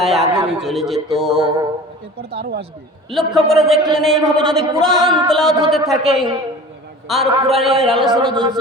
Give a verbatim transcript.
আগুন জ্বলে যেত। লক্ষ্য করে দেখলেন এইভাবে যদি কোরআন তেলাওয়াত হতে থাকে আর কোরআনের আলোচনা